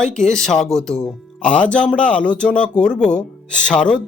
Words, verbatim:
সবাইকে স্বাগত। আজ আমরা আলোচনা করব শারদ